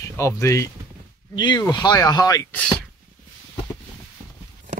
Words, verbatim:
of the new Higher Heights.